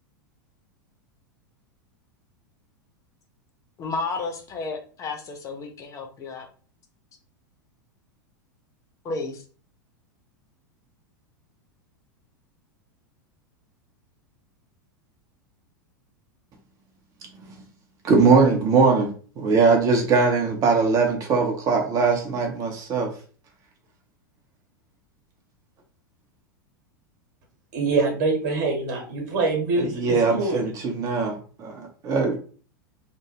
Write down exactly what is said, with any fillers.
Modest pa- pastor, so we can help you out, please. Good morning, good morning. Well, yeah, I just got in about eleven, twelve o'clock last night myself. Yeah, they've been hanging out. You playing music? Yeah, I'm finna to now. Uh, hey.